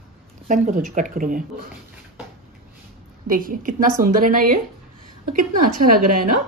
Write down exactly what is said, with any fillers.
बंद करो जो कट करोगे। देखिए कितना सुंदर है ना ये, और कितना अच्छा लग रहा है ना।